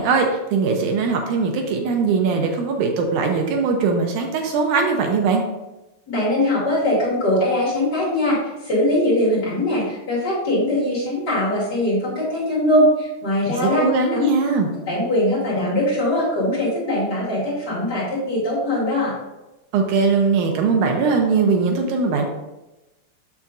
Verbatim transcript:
Ơi, thì nghệ sĩ nên học thêm những cái kỹ năng gì nè để không có bị tụt lại những cái môi trường mà sáng tác số hóa như vậy như bạn? Mình sẽ cố gắng nha. OK luôn nè, cảm ơn bạn rất là nhiều vì những thông tin mà bạn